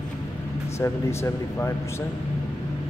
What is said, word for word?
seventy, seventy-five percent.